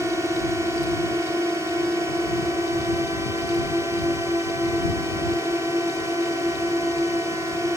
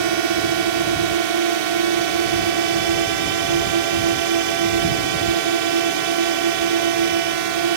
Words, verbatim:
(no speech)